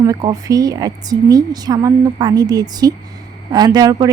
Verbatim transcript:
আমি কফি আর চিনি সামান্য পানি দিয়েছি, দেওয়ার পরে